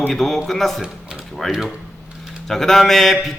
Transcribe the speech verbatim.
보기도 끝났어요. 이렇게 완료. 자, 그 다음에